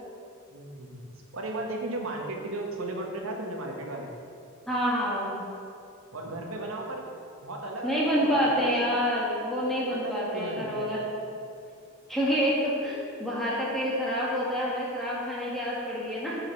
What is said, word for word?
और एक बार देखिए, जो मार्केट के जो छोले भटूरे खाते हैं, जो मार्केट वाले, हाँ हाँ। और घर पे बनाओ, पर बहुत अलग नहीं तरीके बन से बनता पाते है उसमें। यार, वो नहीं बन मतलब पाते नहीं हैं घर बनते। वाला। क्योंकि एक तो बाहर का तेल खराब होता है, हमें खराब खाने की आदत पड़ गई है ना।